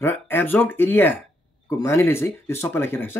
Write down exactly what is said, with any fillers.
र एब्जर्ब्ड एरियाको मानेले चाहिँ त्यो सबैलाई के राख्छ